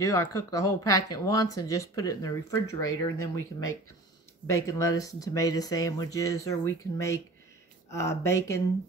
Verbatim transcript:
do. I cook the whole pack at once and just put it in the refrigerator, and then we can make bacon, lettuce, and tomato sandwiches, or we can make uh, bacon,